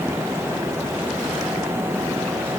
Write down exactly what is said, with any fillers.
(no speech)